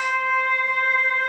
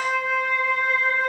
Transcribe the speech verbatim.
(no speech)